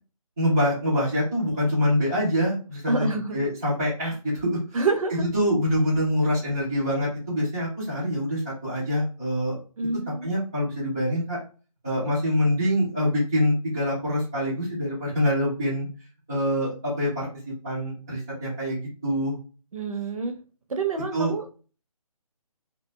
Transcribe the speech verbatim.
Ngeba ngebahasnya tuh bukan cuman B aja, bisa dari B sampai F gitu. Itu tuh bener-bener nguras energi banget, itu biasanya aku sehari ya udah satu aja, eee, itu Mmm. capeknya kalau bisa dibayangin Kak, eee, masih mending, eee, bikin tiga laporan sekaligus sih daripada ngadepin, eee, apa ya, partisipan riset yang kayak gitu. Mmm, tapi memang Itu kamu